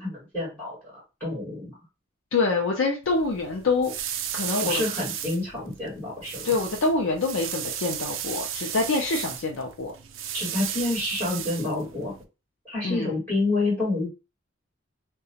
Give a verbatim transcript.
看得见到的动物吗？对，我在动物园都可能我不是很经常见到，是吧？对，我在动物园都没怎么见到过，只在电视上见到过。只在电视上见到过，它是一种濒危动物。